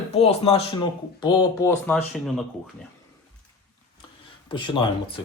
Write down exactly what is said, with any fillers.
По оснащенню, по, по оснащенню на кухні. Починаємо цих